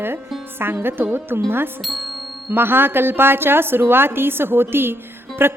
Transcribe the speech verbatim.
सांगतो तुम्हास. महाकल्पाच्या सुरुवातीस होती